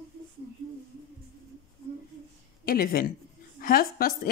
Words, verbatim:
eleven. Half past